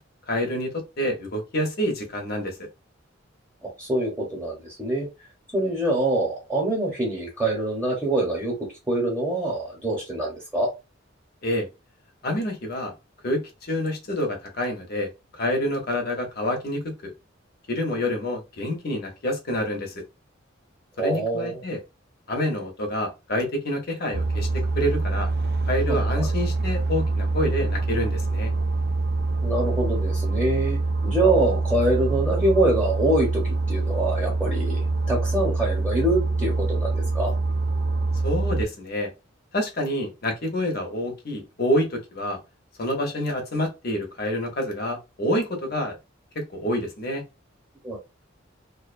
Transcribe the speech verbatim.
カエルにとって動きやすい時間なんです。あ、そういうことなんですね。それじゃあ、雨の日にカエルの鳴き声がよく聞こえるのはどうしてなんですか？ A、雨の日は空気中の湿度が高いので、カエルの体が乾きにくく、昼も夜も元気に鳴きやすくなるんです。そあれに加えあ、て、雨の音が外敵の気配を消してくれるから、カエルは安はいは心して大きな声で鳴けるんですね。い。なるほどですね。じゃあ、カエルの鳴き声が多い時っていうのは、やっぱりたくさんカエルがいるっていうことなんですか？そうですね。確かに鳴き声が大きい、多い時は、その場所に集まっているカエルの数が多いことが結構多いですね。はい。